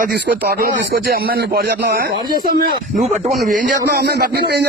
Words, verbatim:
తీసుకొచ్చి తోటలో తీసుకొచ్చి అమ్మాయిని పాడు చేస్తున్నావా? నువ్వు పట్టుకో, నువ్వేం చేస్తున్నావు? అమ్మాయిని బట్టలు